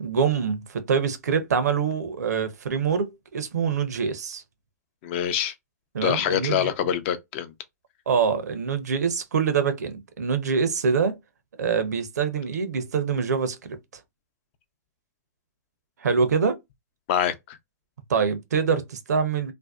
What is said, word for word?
جم في التايب سكريبت عملوا فريم ورك اسمه نود جي اس. ماشي. ده تمام. حاجات النود لها جي علاقة بالباك اند. اه النود جي اس كل ده باك اند. النود جي اس ده آه، بيستخدم ايه؟ بيستخدم الجافا سكريبت. حلو كده. معاك. طيب تقدر تستعمل